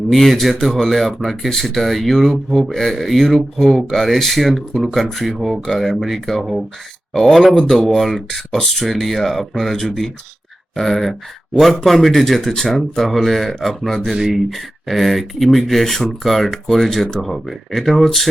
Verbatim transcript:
নিয়ে যেতে হলে আপনাকে সেটা ইউরোপ হোক ইউরোপ হোক আর এশিয়ান কোনো কান্ট্রি হোক আর আমেরিকা হোক, all over the world, Australia, আপনারা যদি ওয়ার্ক পারমিটে যেতে চান তাহলে আপনাদের এই ইমিগ্রেশন কার্ড করে যেতে হবে। এটা হচ্ছে